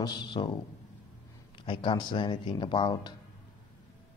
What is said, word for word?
so I can't say anything about